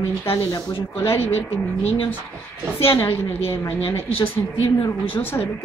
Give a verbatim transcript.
mental, el apoyo escolar y ver que mis niños sean alguien el día de mañana y yo sentirme orgullosa de lo que